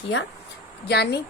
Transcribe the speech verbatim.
किया, यानी